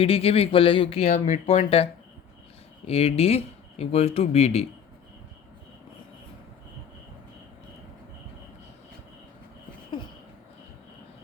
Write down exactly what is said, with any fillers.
B D के भी equal है क्योंकि यहाँ मिड पॉइंट है, A D equal to be D.